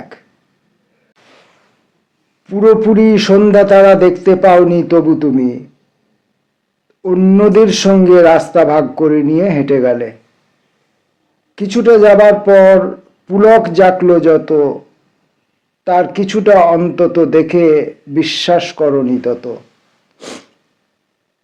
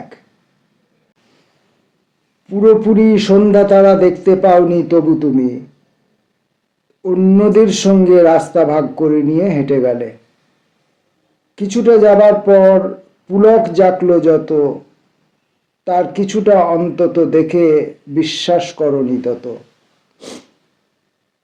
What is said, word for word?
পুরোপুরি সন্ধ্যা তারা দেখতে পাওনি, তবু তুমি অন্যদের সঙ্গে রাস্তা ভাগ করে নিয়ে হেঁটে গেলে। কিছুটা যাবার পর পুলক জাগলো যত, তার কিছুটা অন্তত দেখে বিশ্বাস করনি তত।